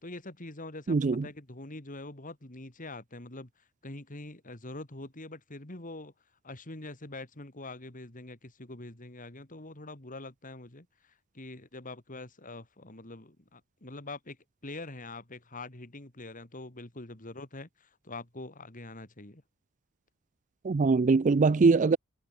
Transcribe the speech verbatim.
तो ये सब चीजें, और जैसे आपने जी। बताया कि धोनी जो है वो बहुत नीचे आते हैं, मतलब कहीं कहीं जरूरत होती है बट फिर भी वो अश्विन जैसे बैट्समैन को आगे भेज देंगे, किसी को भेज देंगे आगे, तो वो थोड़ा बुरा लगता है मुझे कि जब आपके पास अ, फ- मतलब अ, मतलब आप एक प्लेयर हैं, आप एक हार्ड हिटिंग प्लेयर हैं, तो बिल्कुल जब जरूरत है तो आपको आगे आना चाहिए। हाँ बिल्कुल। बाकी अगर